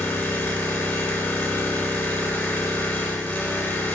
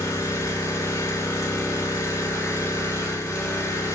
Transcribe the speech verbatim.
(no speech)